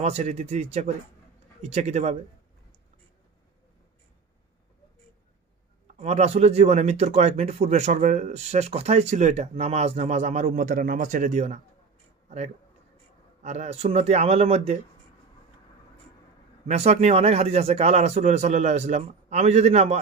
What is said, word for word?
আমার ছেড়ে দিতে ইচ্ছা করে ইচ্ছাকৃতভাবে। আমার রাসূলের জীবনে মৃত্যুর কয়েক মিনিট পূর্বে সর্বশেষ কথাই ছিল এটা, নামাজ নামাজ, আমার উম্মতেরা নামাজ ছেড়ে দিও না। আর আর সুন্নতি আমলের মধ্যে মেসওয়াক নিয়ে অনেক হাদিস আছে। কালা রাসূলুল্লাহ সাল্লাল্লাহু আলাইহি ওয়াসাল্লাম, আমি যদি না